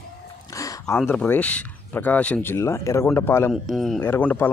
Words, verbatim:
ఆంధ్రప్రదేశ్ ప్రకాశం జిల్లా ఎర్రగొండపాలెం ఎర్రగొండపాలెం